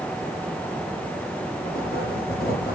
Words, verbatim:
(no speech)